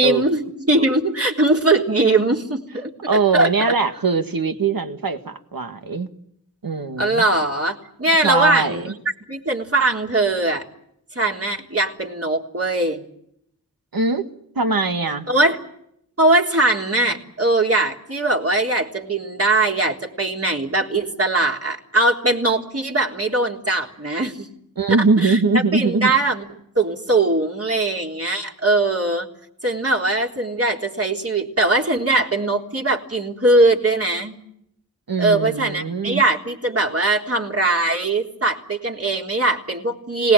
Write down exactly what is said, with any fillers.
ยิ้ม ยิ้ม ต้องฝึกยิ้ม เออ เนี่ยแหละคือชีวิตที่ฉันใฝ่ฝันไว้ อืม อ๋อ เหรอ เนี่ยใชระหว่างที่ ที่ฉันฟังเธออะ ฉันน่ะอยากเป็นนกเว้ย อืม ทำไมอะ? เพราะว่า เพราะว่าฉันน่ะ เออ อยากที่แบบว่าอยากจะบินได้ อยากจะไปไหนแบบอิสระอะ เอาเป็นนกที่แบบไม่โดนจับนะ อืถ้าบินได้ม แบบสูง ๆ อะไรอย่างเงี้ย เออ ฉันแบบว่าฉันอยากจะใช้ชีวิต แต่ว่าฉันอยากเป็นนกที่แบบกินพืชด้วยนะ อืเออ เพราะฉันน่ะไม่อยาม กที่จะแบบว่าทำร้ายสัตว์ด้วยกันเอง ไม่อยากเป็นพวกเหยี่ยว